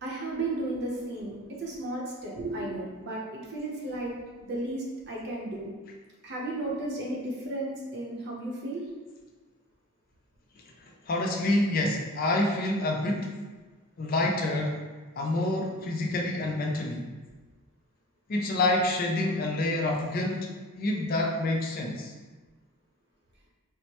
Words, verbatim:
I have been doing the same. It's a small step, I know, but it feels like the least I can do. Have you noticed any difference in how you feel? Honestly, yes, I feel a bit lighter, uh, more physically and mentally. It's like shedding a layer of guilt, if that makes sense.